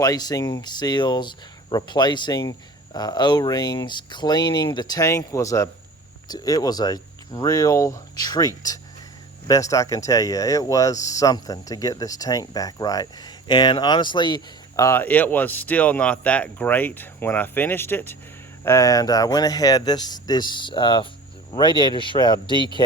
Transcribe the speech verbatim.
replacing seals, replacing uh, O-rings, cleaning. The tank was a, it was a real treat. Best I can tell you. It was something to get this tank back right. And honestly, uh, it was still not that great when I finished it. And I went ahead, this, this uh, radiator shroud decal